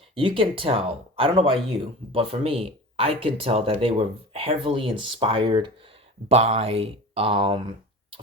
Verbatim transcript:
You can tell, I don't know about you, but for me, I could tell that they were heavily inspired by um